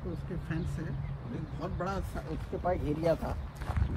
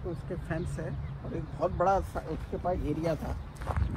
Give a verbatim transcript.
उसके फेंस है और एक बहुत बड़ा उसके पास एरिया था।